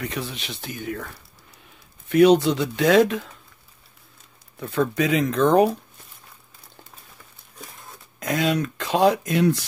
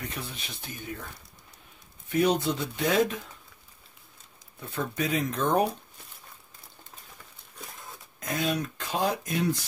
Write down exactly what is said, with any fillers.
because it's just easier. Fields of the Dead, The Forbidden Girl, and Caught in